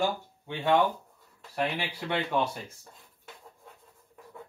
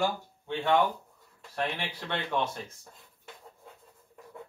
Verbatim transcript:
So we have sin x by cos x.